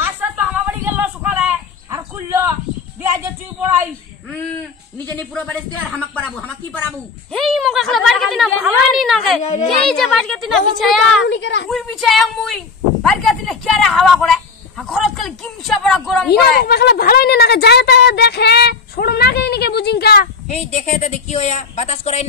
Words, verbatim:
আচ্ছা তো আমার বাড়ি গেল সকালে আর খুললো দিয়া যে তুই পড়াই হুম নিজে নি পুরো বাড়ি তুই আর হামাক পারাবো হামাক কি পারাবো হেই মগা খলা বাড়ি দিনা ভালোই নাগে এই যে বাড়ি দিনা বিছায়া মুই বিছায়া মুই বাড়ি দিনা কি আরে হাওয়া করে ঘরত কাল কিমচা বড় গরম করে ইনা মগা ভালোই নাগে যায় তাই দেখে শুনুম নাগে নিকে বুঝিনকা এই দেখে তো দেখি ওয়া বাতাস করে